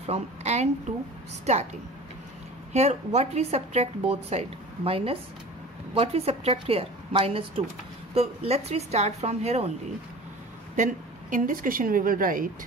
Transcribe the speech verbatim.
from end to starting. Here what we subtract both sides, minus, what we subtract here, minus two. So let's we start from here only. Then in this question we will write